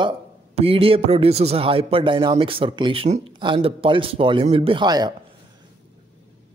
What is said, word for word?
P D A produces a hyperdynamic circulation and the pulse volume will be higher.